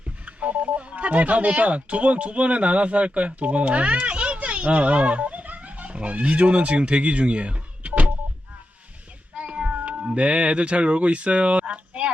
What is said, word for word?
다 어, 다 못 사. 두 번, 두 번에 나눠서 할 거야. 두 번에 나눠서. 아, 일 조, 이 조. 어, 어. 어, 이 조는 지금 대기 중이에요. 알겠어요. 네, 애들 잘 놀고 있어요.